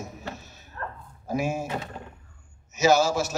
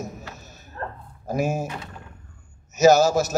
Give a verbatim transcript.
आणि हे आळा बसल्या